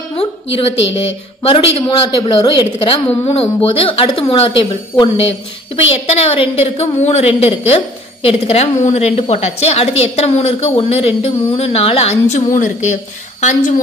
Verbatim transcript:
மூணு இருபத்தி ஏழு. மறுபடியும் இது மூணாவது டேபிள் வரும், எடுத்துக்கிறேன். மூணு ஒன்பது, அடுத்து மூணாவது டேபிள் ஒன்னு. இப்ப எத்தனை ரெண்டு இருக்கு? மூணு ரெண்டு இருக்கு, எடுத்துக்கிறேன். மூணு ரெண்டு போட்டாச்சு. அடுத்து எத்தனை மூணு இருக்கு? ஒன்னு ரெண்டு மூணு நாலு அஞ்சு மூணு இருக்கு. அஞ்சு